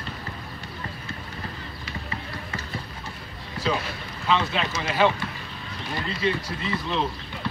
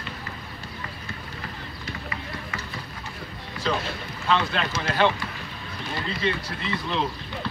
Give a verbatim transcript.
So how's that going to help? When we get into these little